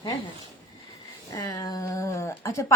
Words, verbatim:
হ্যাঁ হ্যাঁ আচ্ছা